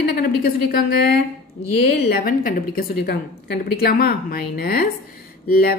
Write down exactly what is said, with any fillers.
என்ன கண்டுபிடிக்க சொல்லிருக்காங்க? A eleven கண்டுபிடிக்க சொல்லிருக்காங்க. கண்டுபிடிக்கலாமா? minus eleven